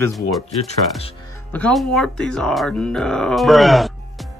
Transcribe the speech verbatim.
is warped. You're trash. Look how warped these are. No. Bruh.